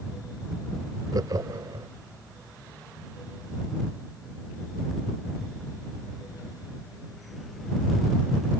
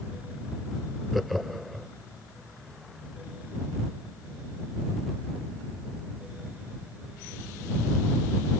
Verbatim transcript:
(no speech)